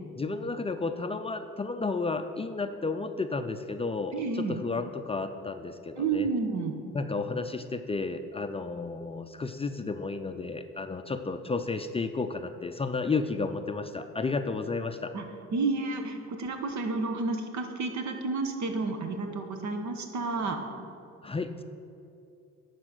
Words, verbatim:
自分の中ではこう、頼ま頼んだ方がいいなって思ってたんですけえど、ちょっと不えええ。安とかあったんですけうんどね。うんうん。なんかお話ししてて、あの、少しずつでもいいので、あの、ちょっと挑戦していこうかなって、そんな勇気が持てました。ありがとうございました。あ、いいえ、こちらこそいろいろお話聞かせていただきまして、どうもありがとうございました。はい。